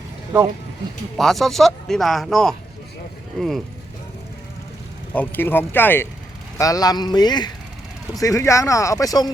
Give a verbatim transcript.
เนาะปลาสดๆนี่นะเนาะอืมของกินของใจกะลำมีทุกสิ่งทุกอย่างเนาะเอาไปส่ง